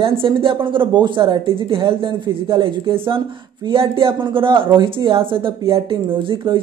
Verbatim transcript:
then सेमती आपनकर बहुत सारा TGT health and physical education PRT आपनकर रही या सहित पीआरटी म्यूजिक रही